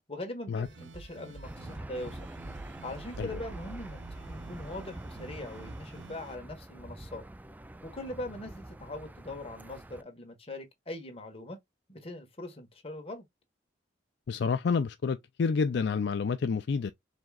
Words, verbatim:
وغالبًا بقى معاك حق. بتنتشر قبل ما التصحيح ده يوصل، علشان كده أيوه، بقى أيوه. مهم إن التصحيح يكون واضح وسريع وينتشر بقى على نفس المنصات، وكل بقى ما الناس دي تتعود تدوّر على المصدر قبل ما تشارك أي معلومة، بتقلل فرص انتشار الغلط. بصراحة أنا باشكرك كتير جدًا على المعلومات المفيدة.